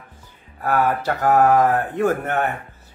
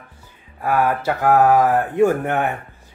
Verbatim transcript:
At uh, saka yun, uh,